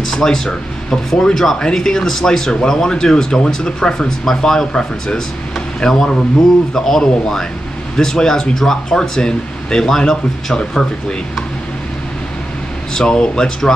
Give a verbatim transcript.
slicer. But before we drop anything in the slicer, what I want to do is go into the preference, my file preferences, and I want to remove the auto align. This way, as we drop parts in, they line up with each other perfectly. So let's drop